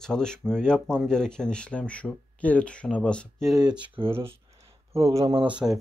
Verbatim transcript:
çalışmıyor. Yapmam gereken işlem şu. Geri tuşuna basıp geriye çıkıyoruz. Program ana sayfası